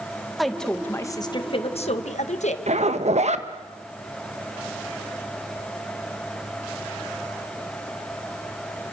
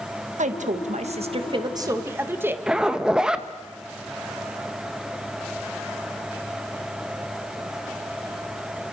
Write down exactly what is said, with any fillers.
I told my sister Philip so the other day.